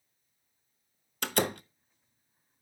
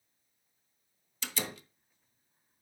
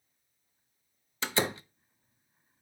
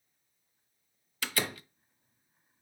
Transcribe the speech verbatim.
(no speech)